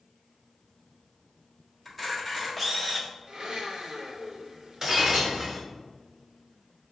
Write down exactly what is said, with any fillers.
(no speech)